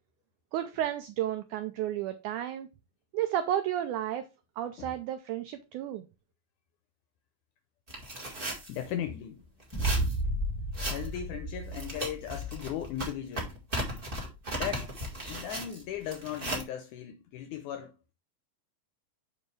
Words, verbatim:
Good friends don't control your time, they support your life outside the friendship too. Definitely. Healthy friendship encourage us to grow individually. That then they does not make us feel guilty for